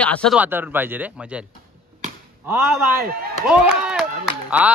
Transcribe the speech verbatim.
असंच वातावरण पाहिजे रे, मजा येईल. हा बाय.